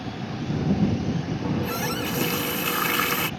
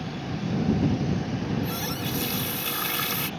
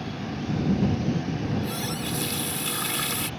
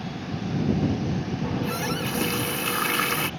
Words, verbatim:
(no speech)